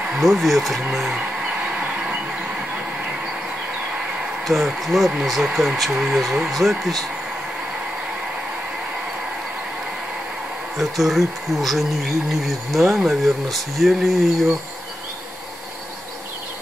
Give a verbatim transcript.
но ветреная. Так, ладно, заканчиваю я запись. Эта рыбка уже не, не видна, наверное, съели ее.